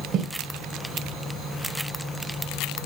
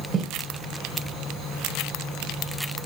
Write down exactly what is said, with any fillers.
(no speech)